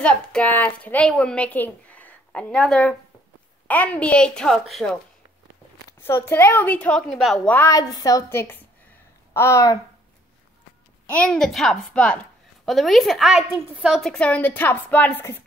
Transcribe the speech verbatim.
What's up, guys? Today we're making another N B A talk show. So today we'll be talking about why the Celtics are in the top spot. Well, the reason I think the Celtics are in the top spot is because